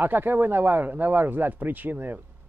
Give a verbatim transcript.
А каковы, на ваш, на ваш взгляд, причины